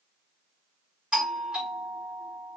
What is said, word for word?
(no speech)